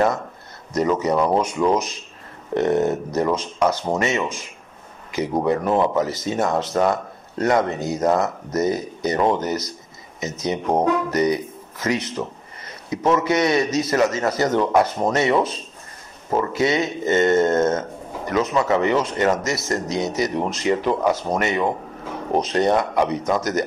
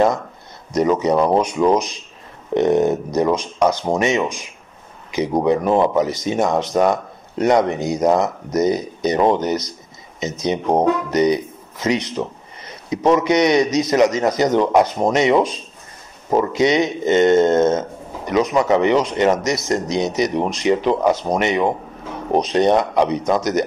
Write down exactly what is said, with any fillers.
de lo que llamamos los, eh, de los asmoneos, que gobernó a Palestina hasta la venida de Herodes en tiempo de Cristo. ¿Y por qué dice la dinastía de los asmoneos? Porque eh, los macabeos eran descendientes de un cierto asmoneo, o sea, habitante de